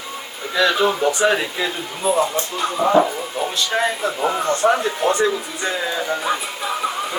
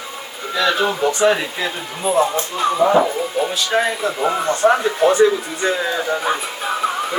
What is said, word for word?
이렇게 좀 넉살 있게 좀 눈머 감각도 좀 하고 너무 싫어하니까 너무 막 사람들이 거세고 드세라는